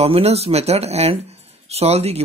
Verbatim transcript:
dominance method and solve the